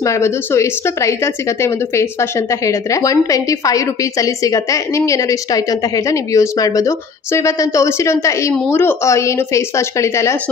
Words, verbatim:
ಮಾಡಬಹುದು. ಸೊ ಎಷ್ಟು ಪ್ರೈಸ್ ಅಲ್ಲಿ ಸಿಗುತ್ತೆ ಒಂದು ಫೇಸ್ ವಾಶ್ ಅಂತ ಹೇಳಿದ್ರೆ ಒನ್ ಟ್ವೆಂಟಿ ಫೈವ್ ರುಪೀಸ್ ಅಲ್ಲಿ ಸಿಗುತ್ತೆ. ನಿಮ್ಗೆ ಏನಾದ್ರು ಇಷ್ಟ ಆಯ್ತು ಅಂತ ಹೇಳಿದ್ರೆ ನೀವು ಯೂಸ್ ಮಾಡಬಹುದು. ಸೊ ಇವತ್ತು ನಾನು ತೋರಿಸಿರುವಂತ ಈ ಮೂರು ಏನು ಫೇಸ್ ವಾಶ್ ಗಳಿದೆ ಅಲ್ಲ